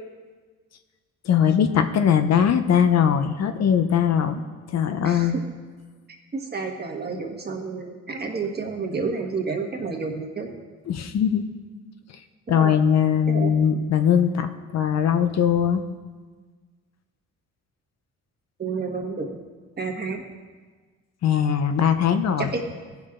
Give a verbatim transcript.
Trời, biết tập cái là đá người ta rồi, hết yêu người ta rồi. Trời ơi. Sao trời, lợi dụng xong thả đi chứ mà giữ làm gì để các lợi dụng chứ. Rồi bà ngưng tập và lâu chưa? Tôi lên được ba tháng. À, ba tháng rồi. Chắc ít,